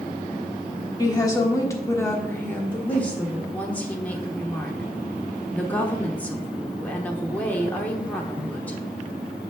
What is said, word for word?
He has only to put out her hand to listen. Once he make a remark, the governments of Wu and of Wei are in brotherhood.